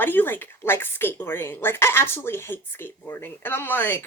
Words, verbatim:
why do you like like skateboarding? Like, I absolutely hate skateboarding. And I'm like,